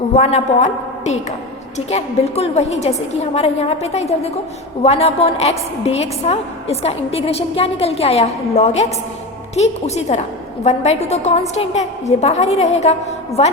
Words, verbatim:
One upon T का, ठीक है, बिल्कुल वही जैसे कि हमारा यहाँ पे था, इधर देखो one upon x D x था, इसका इंटीग्रेशन क्या निकल के आया, लॉग एक्स। ठीक उसी तरह वन बाई टू तो कांस्टेंट है, ये बाहर ही रहेगा, वन